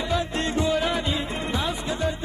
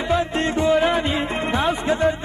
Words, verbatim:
بندی گورانی ناز قدر